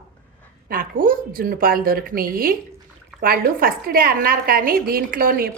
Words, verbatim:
నాకు జున్ను పాలు దొరికినాయి. వాళ్ళు ఫస్ట్ డే అన్నారు కానీ దీంట్లోని